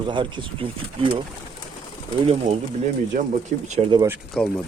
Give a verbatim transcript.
Herkes dürtüklüyor. Öyle mi oldu bilemeyeceğim. Bakayım içeride başka kalmadı.